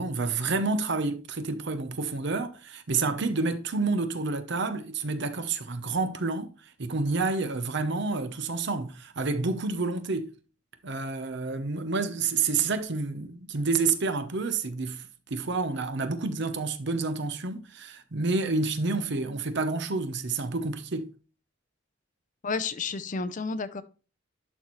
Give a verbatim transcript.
On va vraiment travailler, traiter le problème en profondeur, mais ça implique de mettre tout le monde autour de la table et de se mettre d'accord sur un grand plan et qu'on y aille vraiment euh, tous ensemble, avec beaucoup de volonté. Euh, moi, c'est, c'est ça qui me, qui me désespère un peu, c'est que des, des fois, on a, on a beaucoup de intentions, bonnes intentions, mais in fine, on fait, on fait pas grand-chose, donc c'est, c'est un peu compliqué. Ouais, je, je suis entièrement d'accord.